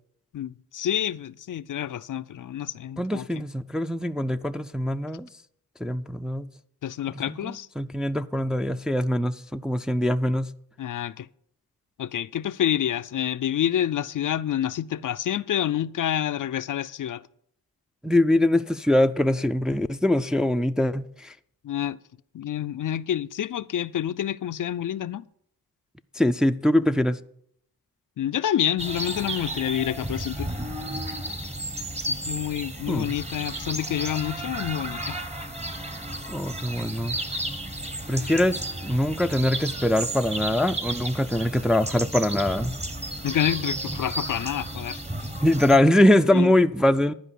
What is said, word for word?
Mm, Sí, sí, tienes razón, pero no sé, ¿Cuántos como que... fines son? Creo que son cincuenta y cuatro semanas. Serían por dos. ¿Entonces los Por cinco. cálculos? Son quinientos cuarenta días. Sí, es menos. Son como cien días menos. Ah, ok. Ok, ¿qué preferirías? Eh, ¿vivir en la ciudad donde naciste para siempre o nunca regresar a esa ciudad? Vivir en esta ciudad para siempre. Es demasiado bonita. Ah, eh, eh, que- sí, porque Perú tiene como ciudades muy lindas, ¿no? Sí, sí. ¿Tú qué prefieres? Mm, Yo también, realmente no me gustaría vivir acá para siempre. Es muy, muy Hmm. bonita, a pesar de que llueva mucho, es muy bonita. Oh, qué bueno. ¿Prefieres nunca tener que esperar para nada o nunca tener que trabajar para nada? Nunca hay que trabajar para nada, joder. Literal, sí, está muy fácil.